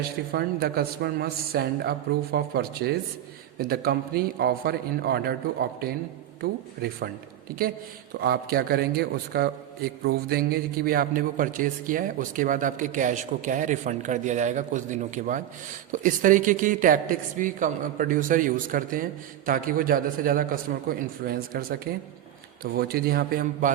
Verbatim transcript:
refund, the customer must send a proof of purchase with the company offer in order to obtain to refund. ठीक है, तो आप क्या करेंगे, उसका एक प्रूफ देंगे कि भी आपने वो परचेज किया है, उसके बाद आपके कैश को क्या है रिफंड कर दिया जाएगा कुछ दिनों के बाद. तो इस तरीके की टैक्टिक्स भी प्रोड्यूसर यूज़ करते हैं ताकि वो ज़्यादा से ज़्यादा कस्टमर को इन्फ्लुएंस कर सकें. तो वो चीज़ यहाँ पे हम बात